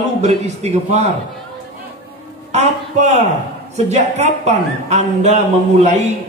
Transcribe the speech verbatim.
lalu beristighfar. Apa, sejak kapan Anda memulai